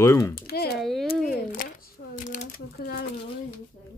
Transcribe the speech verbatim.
Boom. Salut.